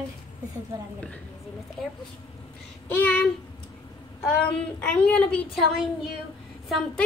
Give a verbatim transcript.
This is what I'm going to be using with the airbrush. And um, I'm going to be telling you some things